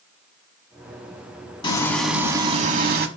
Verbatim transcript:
(no speech)